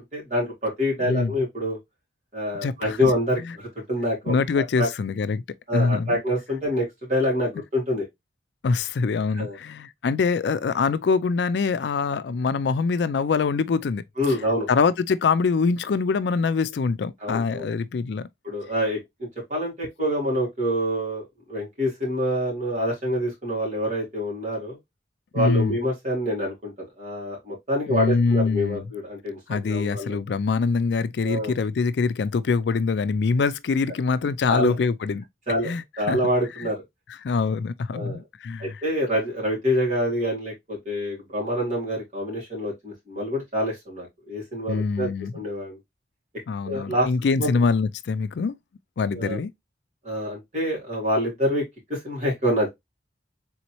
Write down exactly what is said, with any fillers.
అంటే దాంట్లో ప్రతి హ్మ్. డైలాగ్‌ను ఇప్పుడు ఆహ్, మాక్సిమం చెప్పాలి. అందరికి గుర్తుంటుంది నాకు ఒకటి అట్రాక్ట్ నోటికొచ్చేస్తుంది. కరెక్టే. ఆ! ఆ! అట్రాక్ట్ నొస్తుంటే నెక్స్ట్ డైలాగ్ నాకు గుర్తుంటుంది. వస్తది. అవును. ఆ! అంటే ఆహ్, ఆహ్, అనుకోకుండానే ఆహ్, మన మొహం మీద నవ్వు అలా ఉండిపోతుంది. హ్మ్. అవును. తర్వాతొచ్చే కామెడీ ఊహించుకొని గూడా మనం నవ్వేస్తూ ఉంటాం. అవును. ఆహ్, అవును. రిపీట్‌లో. ఇప్పుడు ఆహ్, ఎక్ చెప్పాలంటే ఎక్కువగా మనకు 'వెంకీ' సినిమాను ఆదర్శంగా తీసుకున్న వాళ్ళెవరైతే ఉన్నారో, వాళ్ళు హ్మ్. మీమర్సే అని నేననుకుంటాను. ఆహ్, మొత్తానికి వాడేస్తున్నారు హ్మ్. మీమర్స్ గూడా. అంటే అది అసలు ఇన్‌స్టాగ్రామ్‌లలో. బ్రహ్మానందం గారి కెరియర్‌కి, ఆ! రవితేజ కెరియర్‌కి ఎంత ఉపయోగపడిందో గాని, మీమర్స్ కెరియర్‌కి మాత్రం చాలా చాలా, ఉపయోగపడింది. చాలా, చాలా వాడుకున్నారు. అవును. ఆ! అవును. అయితే రజ్ 'రవితేజ' గారిది గాని, లేకపోతే 'బ్రహ్మానందం' గారి కాంబినేషన్‌లో వచ్చిన సినిమాలు గూడా చాలా ఇష్టం నాకు. ఏ సినిమాలొచ్చినా హ్మ్. చూస్తుండేవాడిని. ఎక్కువ అవునవును. లాస్ట్ ఇంకేం సినిమాకి సినిమాలు నచ్చుతాయి మీకు ఆ! వాళ్ళిద్దరివి? ఆ! అంటే ఆహ్, వాళ్ళిద్దరివి 'కిక్' సినిమా ఎక్కువ నచ్చుతుంది.